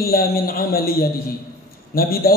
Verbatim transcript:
illa min amali yadihi. Nabi Daud